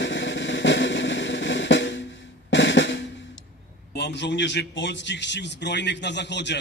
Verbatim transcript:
Żołnierzy polskich sił zbrojnych na zachodzie.